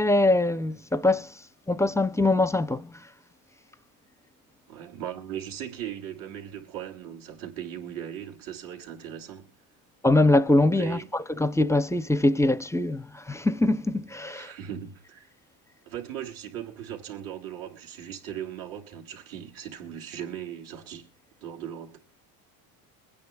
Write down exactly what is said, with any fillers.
Et ça passe, on passe un petit moment sympa. Ouais, moi, mais je sais qu'il y a eu il a eu pas mal de problèmes dans certains pays où il est allé, donc ça c'est vrai que c'est intéressant. Oh, même la Colombie, hein, je Après, crois que quand il est passé, il s'est fait tirer dessus. en fait, moi je suis pas beaucoup sorti en dehors de l'Europe, je suis juste allé au Maroc et en Turquie, c'est tout, je suis jamais sorti en dehors de l'Europe.